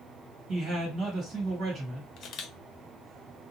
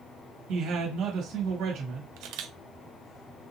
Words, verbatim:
He had not a single regiment.